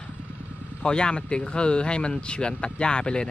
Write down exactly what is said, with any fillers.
พอหญ้ามันติดก็คือให้มันเฉือนตัดหญ้าไปเลยนะ